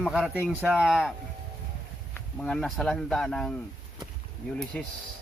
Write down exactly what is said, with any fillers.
Makarating sa mga nasalanta ng Ulysses.